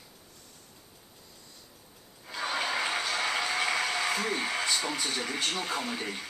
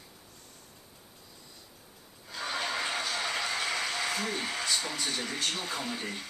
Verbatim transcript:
Free sponsors original comedy.